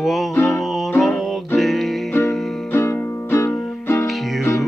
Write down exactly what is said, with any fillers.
on all day.